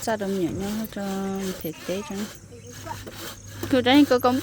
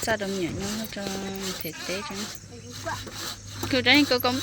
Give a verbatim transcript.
sao đồng nhận nhau cho thiệt tế chẳng cứ đấy cô công